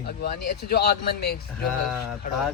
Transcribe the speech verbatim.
अगवानी, अच्छा जो आगमन में। हाँ,